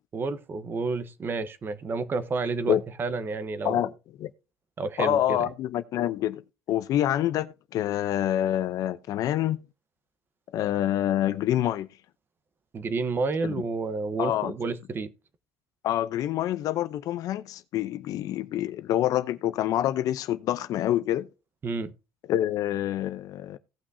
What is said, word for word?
وولف اوف وول ماشي ماشي، ده ممكن اتفرج عليه دلوقتي حالا يعني لو اه لو حلو اه كده اه يعني. قبل ما تنام كده. وفي عندك آه كمان آه جرين مايل. جرين مايل وولف اه اوف وول ستريت. اه جرين مايل ده برضو توم هانكس بي بي بي اللي هو الراجل، وكان معاه راجل اسود ضخم قوي كده. امم آه